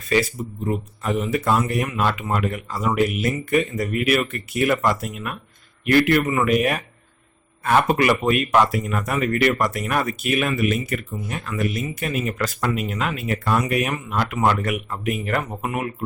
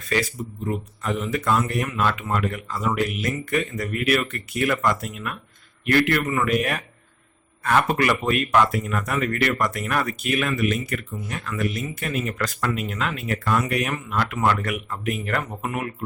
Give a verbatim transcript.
Facebook group, அது வந்து காங்கேயம் நாட்டு மாடுகள். அதனுடைய லிங்க்கு இந்த வீடியோவுக்கு கீழே பார்த்தீங்கன்னா யூடியூபினுடைய ஆப்புக்குள்ளே போய் பார்த்தீங்கன்னா தான் அந்த வீடியோ பார்த்தீங்கன்னா அது கீழே அந்த லிங்க் இருக்குங்க. அந்த லிங்க்கை நீங்கள் ப்ரெஸ் பண்ணிங்கன்னா நீங்கள் காங்கேயம் நாட்டு மாடுகள் அப்படிங்கிற முகநூல்